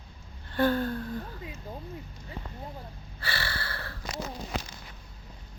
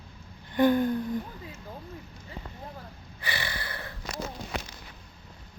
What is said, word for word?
너무 이쁜데?